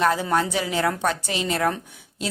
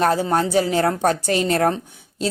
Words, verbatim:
அது மஞ்சள் நிறம், பச்சை நிறம்.